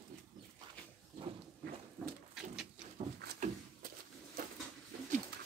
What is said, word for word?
(no speech)